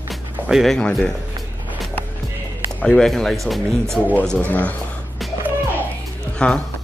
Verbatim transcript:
Why you acting like that? Why you acting like so mean towards us now? Huh?